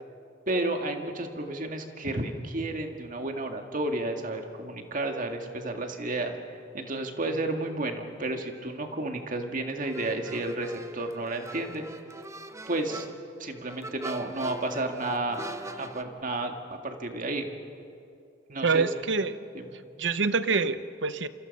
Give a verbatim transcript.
pero hay muchas profesiones que requieren de una buena oratoria, de saber comunicar, de saber expresar las ideas. Entonces puede ser muy bueno, pero si tú no comunicas bien esa idea y si el receptor no la entiende, pues simplemente no, no va a pasar nada a, nada a partir de ahí. No sé. Sabes que yo siento que, pues sí,